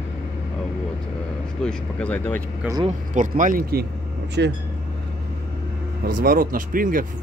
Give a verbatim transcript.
Вот. Что еще показать? Давайте покажу. Порт маленький. Вообще разворот на шпрингах.